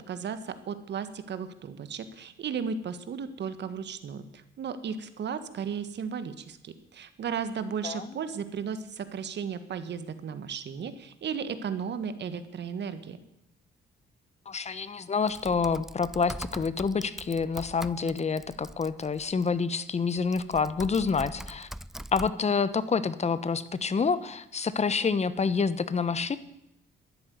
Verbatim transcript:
отказаться от пластиковых трубочек или мыть посуду только вручную, но их склад скорее символический. Гораздо больше пользы приносит сокращение поездок на машине или экономия электроэнергии. Слушай, я не знала, что про пластиковые трубочки на самом деле это какой-то символический мизерный вклад. Буду знать. А вот э, такой тогда вопрос. Почему сокращение поездок на машине